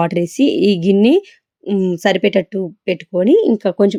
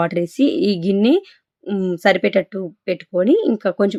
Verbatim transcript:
water వేసి ఈ గిన్నె సరిపెట్టేటట్టు పెట్టుకొని ఇంకా కొంచెం